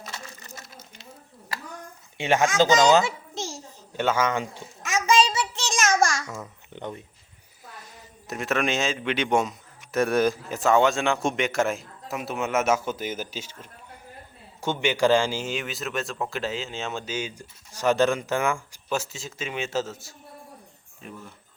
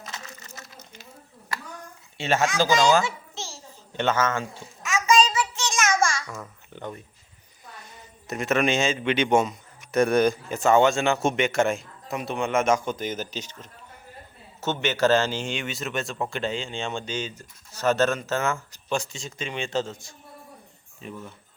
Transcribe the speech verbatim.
हिला हात नको ना वा, याला हा हाणतो. हां लावूया. तर मित्रांनो हे आहेत बिडी बॉम्ब. तर याचा आवाज ना खूप बेकार आहे. थांब तुम्हाला दाखवतो एकदा टेस्ट करून. खूप बेकार आहे आणि हे वीस रुपयाचं पॉकेट आहे आणि यामध्ये साधारणतः पस्तीस एक तरी मिळतातच. हे बघा